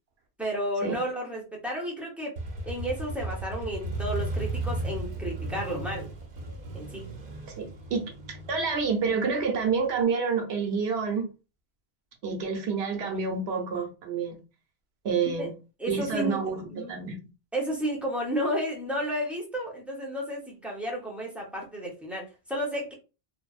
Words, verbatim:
pero no Sí. lo respetaron y creo que en eso se basaron en todos los críticos en criticarlo mal en sí. Sí. Y no la vi, pero creo que también cambiaron el guión y que el final cambió un poco también. Eh, y Eso eso no sí, gustó también. eso sí, como no, he- no lo he visto, entonces no sé si cambiaron como esa parte del final. Solo sé que